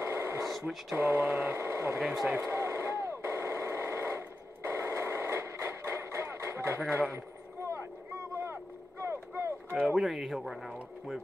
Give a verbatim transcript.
Let's switch to our, oh, the game's saved. Okay, I think I got him. Uh, we don't need a heal right now. We're